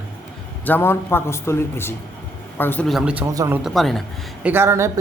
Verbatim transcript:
যেমন পাকস্থলীর পেশি পাকস্থলীর পেশি আমরা ইচ্ছা মতো চালনা করতে পারি না। এই কারণে